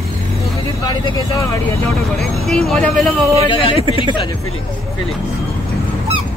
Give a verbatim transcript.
প্রতিদিন বাড়ি থেকে এসে আমার বাড়ি আছে অটো করে, কি মজা পেলাম ভগবান জানে। ফিলিংস আছে, ফিলিংস ফিলিংস